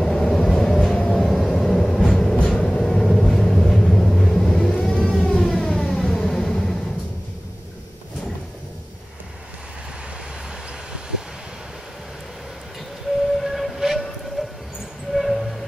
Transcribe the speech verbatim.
(no speech)